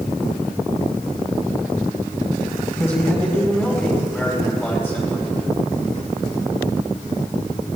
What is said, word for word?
Because he had to do the milking, Mary replied simply.